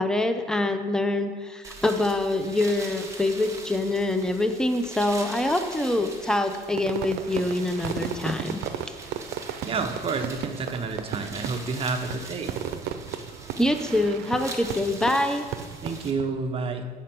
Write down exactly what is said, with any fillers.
about it and learn about your favorite genre and everything. So I hope to talk again with you in another time. Yeah, of course. We can talk another time. I hope you have a good day. You too. Have a good day. Bye. Thank you. Bye.